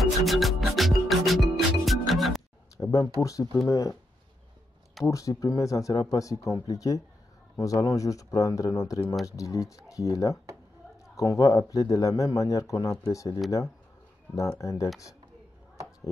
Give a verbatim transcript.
Eh bien, pour supprimer, pour supprimer, ça ne sera pas si compliqué. Nous allons juste prendre notre image delete qui est là, qu'on va appeler de la même manière qu'on a appelé celui-là dans index.